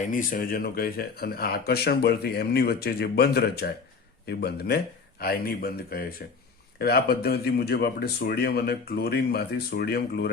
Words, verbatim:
એની સંયોજનો કહે છે. અને આ આકર્ષણ બળથી એમની વચ્ચે જે બંધ રચાય એ બંધને આયની બંધ કહે છે. હવે આ પદ્ધતિ મુજબ આપણે સોડિયમ અને ક્લોરીનમાંથી સોડિયમ ક્લોરાઇડ